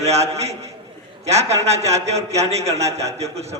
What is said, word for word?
आदमी क्या करना चाहते हो और क्या नहीं करना चाहते हो कुछ